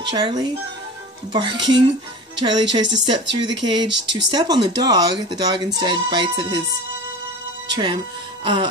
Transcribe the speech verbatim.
Charlie, barking. Charlie tries to step through the cage to step on the dog. The dog instead bites at his trim. Uh,